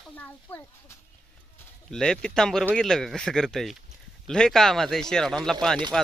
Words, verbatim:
लय पितांबर बघितलं का कसं करतय लय कामाचं आहे. शेराडांना पाणी पाज